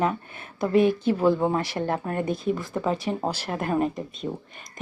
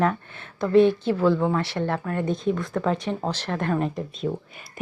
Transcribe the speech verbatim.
না, তবে কি বলবো, মাশাআল্লাহ আপনারা দেখেই বুঝতে পারছেন অসাধারণ একটা ভিউ।